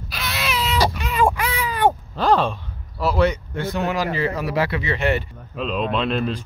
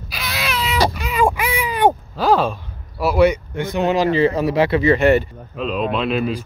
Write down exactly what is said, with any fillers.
Ow! Ow! Ow! Oh. Oh wait, there's someone on your on the back of your head. Hello, my name is